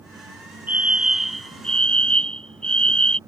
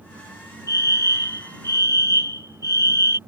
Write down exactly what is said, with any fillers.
(no speech)